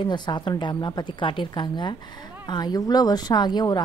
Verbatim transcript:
இந்த சாத்தனூர் டேம்லாம் பற்றி காட்டியிருக்காங்க. இவ்வளோ வருஷம் ஆகியும் ஒரு